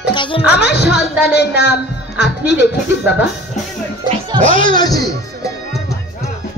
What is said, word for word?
আমার সন্তানের নাম আপনি রেখে দিন বাবা।